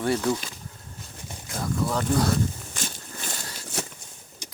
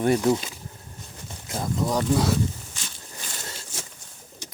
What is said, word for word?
Выйду. Так, ладно.